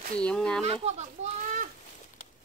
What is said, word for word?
ขี่งามเลย